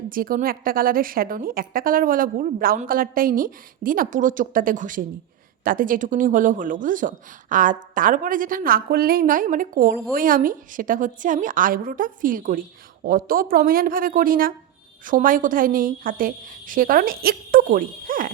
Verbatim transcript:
যে কোনো একটা কালারের শ্যাডো নিই, একটা কালার বলা ভুল, ব্রাউন কালারটাই নিই, দিই না পুরো চোখটাতে ঘষে নিই, তাতে যেটুকুনি হলো হলো বুঝেছো। আর তারপরে যেটা না করলেই নয়, মানে করবই আমি, সেটা হচ্ছে আমি আইব্রোটা ফিল করি। অত প্রমিনেন্টভাবে করি না, সময় কোথায় নেই হাতে, সে কারণে একটু করি। হ্যাঁ,